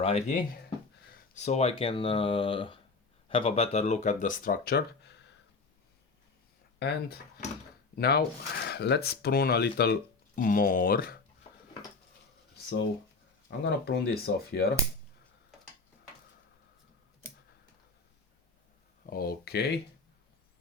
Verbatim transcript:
variety, so I can uh, have a better look at the structure. And now let's prune a little more. So I'm gonna prune this off here. Okay,